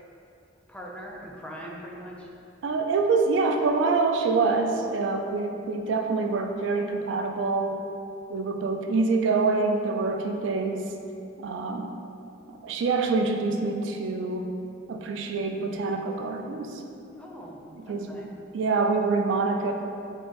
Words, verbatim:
partner in crime, pretty much? Uh, it was, yeah, for a while she was. Uh, we, we definitely were very compatible. We were both easygoing. There were a few things. Um, she actually introduced me to appreciate botanical gardens. Oh, that's nice. Yeah, we were in Monaco